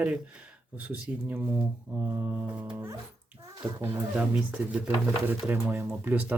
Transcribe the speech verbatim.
в сусідньому е, такому да, місці, де ми перетримуємо, плюс та